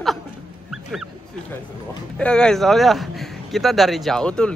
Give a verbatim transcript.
Ya guys, soalnya kita dari jauh tuh